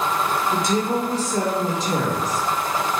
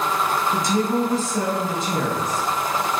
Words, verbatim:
The table was set on the terrace.